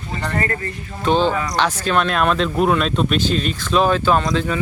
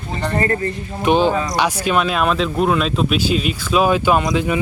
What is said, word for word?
তো আজকে মানে আমাদের গুরু নাই, তো বেশি রিস্ক লওয়া হয়তো আমাদের জন্য